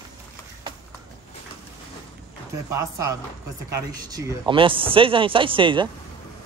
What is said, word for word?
Tu é passado com essa carestia. Amanhã seis a gente sai seis, né?